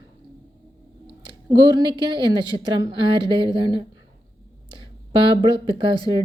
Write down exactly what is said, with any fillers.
ഗുർണിക്ക എന്ന ചിത്രം ആരുടേതാണ്? പാബ്ലോ പിക്കാസോയുടെ